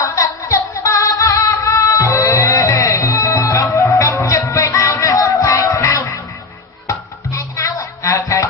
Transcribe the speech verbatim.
cành chinh ba không không chinh bên nhau nữa thầy nào thầy nào à thầy